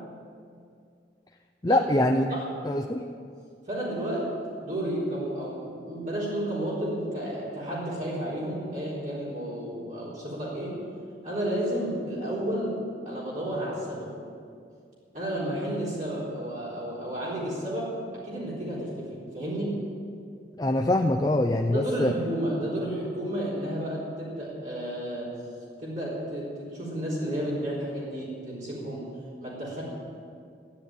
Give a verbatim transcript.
لا يعني صح؟ فاهم قصدي؟ فانا دلوقتي دوري كم او بلاش دور كمواطن، ك... كحد خايف عليهم ايا كان مو... او صفتك ايه. انا لازم الاول، انا بدور على السبب. انا لما احل السبب او او او اعالج السبب، اكيد النتيجه هتختفي. فاهمني؟ انا فاهمك اه يعني ده دور بس. الحكومه، ده دور الحكومه انها بقى تبدا آه تبدا ت- ت- تشوف الناس اللي هي بتبيع الحاجات دي، تمسكهم. ما تدخل